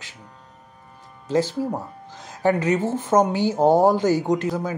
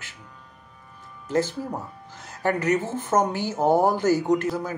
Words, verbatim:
Bless me, Ma, and remove from me all the egotism and